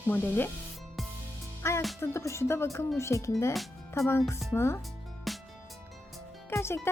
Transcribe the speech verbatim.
modeli. Ayakta duruşu da bakın bu şekilde. Taban kısmı. Gerçekten